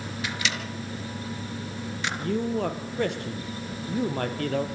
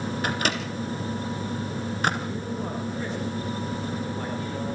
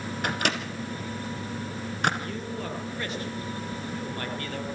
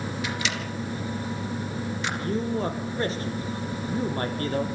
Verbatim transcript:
You are Christian. You might be the